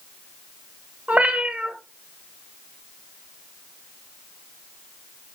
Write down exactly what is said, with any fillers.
(no speech)